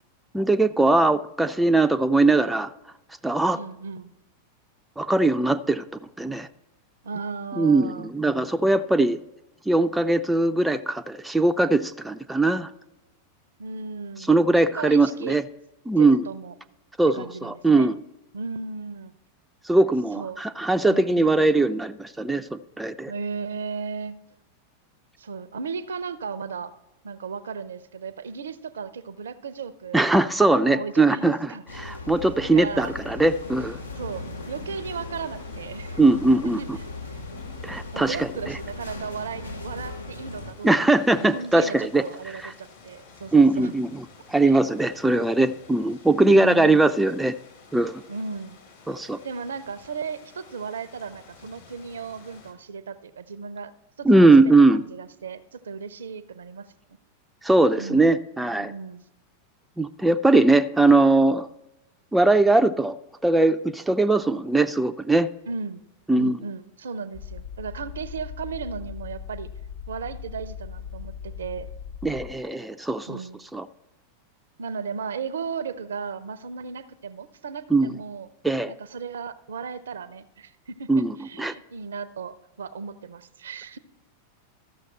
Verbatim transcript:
で、結構、ああ、おかしいなとか思いながら、そしたら、うんあ、うん。わかるようになってると思ってね。うあん。だからそこやっぱりよんかげつぐらいかかって、よん、ごかげつって感じかな。あ、うん。そのぐらいかかりま毎日すね。テうん。ストもっそうてそうそう。感じですか？うん。うん。すごくもう、そう。は反射的に笑えるようになりましたね、そのぐらいで。へえ。そう、アメリカなんかはまだなんかわかるんですけど、やっぱイギリスとか結構ブラックジョークそうね。多いじゃないですか。もうちょっとひねってあるだからからね。うん。そう余計にわからなくて、うんうんうんうん。確かにね。親子だしなかなか笑い笑っていいのかどうかみたいな確かにね。ところもあれが出ちゃって、そううんうんそうそう。うんうん。ありますね。それはね。うん。お国柄がありますよね。うん。うん。そうそう。でもなんかそれ一つ笑えたらなんかその国を文化を知れたっていうか自分が一つ楽しうんめた感うん。じがしてちょっと嬉しくなりますよね。そうですね。はい。うん。でやっぱりね、あの、笑いがあると、お互い打ち解けますもんね、すごくね。うんうん。うん、そうなんですよ。だから関係性を深めるのにもやっぱり笑いって大事だなと思ってて、ええ、ええ、そうそうそううん。そなのでまあ英語力がまあそんなになくても拙くう。うん。てもええ、なんかそれが笑えたらね うん。いいなとは思ってます。